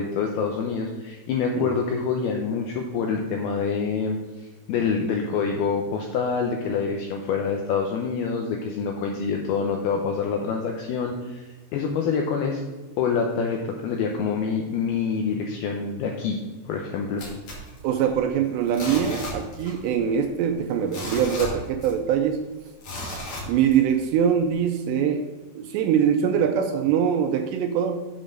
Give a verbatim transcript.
todo Estados Unidos, y me acuerdo que jodían mucho por el tema de, del, del código postal, de que la dirección fuera de Estados Unidos, de que si no coincide todo no te va a pasar la transacción. Eso pasaría con eso, o la tarjeta tendría como mi, mi dirección de aquí, por ejemplo. O sea, por ejemplo, la mía, aquí en este, déjame ver, digamos la tarjeta de detalles, mi dirección dice, sí, mi dirección de la casa, no de aquí de Ecuador.